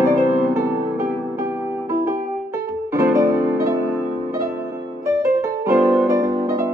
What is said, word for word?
(no speech)